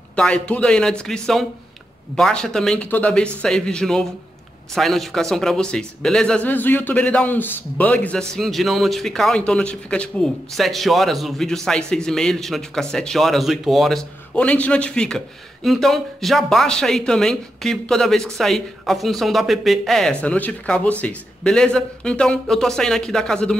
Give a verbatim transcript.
tá? É tudo aí na descrição. Baixa também, que toda vez que sair vídeo novo, sai notificação pra vocês, beleza? Às vezes o YouTube ele dá uns bugs assim de não notificar, então notifica tipo sete horas, o vídeo sai seis e meia, ele te notifica sete horas, oito horas, ou nem te notifica. Então já baixa aí também, que toda vez que sair, a função do app é essa, notificar vocês, beleza? Então eu tô saindo aqui da casa do